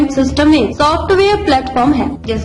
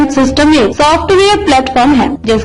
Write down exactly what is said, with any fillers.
system में software platform है